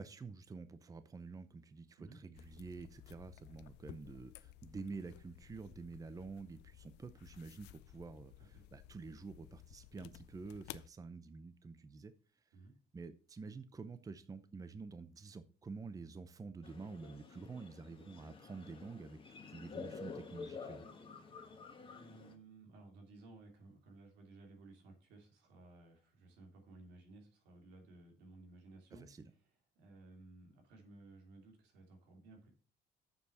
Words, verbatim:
passion justement pour pouvoir apprendre une langue, comme tu dis qu'il faut être Mmh. régulier, et cetera. Ça demande quand même de d'aimer la culture, d'aimer la langue et puis son peuple, j'imagine, pour pouvoir, heu, bah, tous les jours participer un petit peu, faire cinq dix minutes comme tu disais. Mmh. Mais t'imagines comment toi justement, imaginons dans dix ans, comment les enfants de demain ou même les plus grands, ils arriveront à apprendre des langues avec l'évolution technologique qu'il y aura? Mmh, alors dans dix ans, ouais, comme, comme là je vois déjà l'évolution actuelle, ce sera, je sais même pas comment l'imaginer, ce sera au-delà de, de mon Pas imagination. facile. Euh, après, je me, je me doute que ça va être encore bien plus